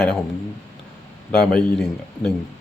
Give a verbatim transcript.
นะผมได้มาอีกหนึ่งหนึ่ง